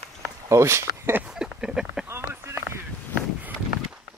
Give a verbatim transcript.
Oh shit. Almost did a goose.